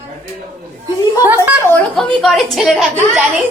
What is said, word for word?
ওরকমই করে ছেলেরা, তুই জানিস?